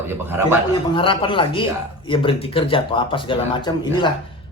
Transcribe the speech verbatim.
punya pengharapan, tidak punya pengharapan lagi, ya, ya berhenti kerja atau apa segala ya, macam. Inilah